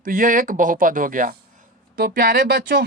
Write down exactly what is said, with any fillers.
तो ये एक बहुपद हो गया। तो प्यारे बच्चों